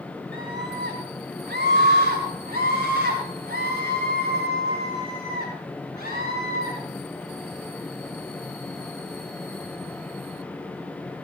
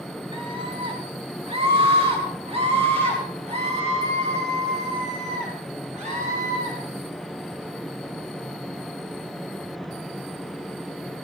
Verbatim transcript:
(no speech)